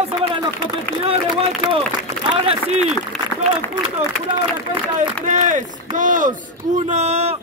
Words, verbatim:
Para los competidores, guacho. Ahora sí, todos juntos, jurado la cuenta de tres, dos, uno.